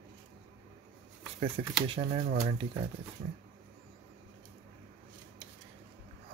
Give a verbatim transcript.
Specification and warranty card है इसमें।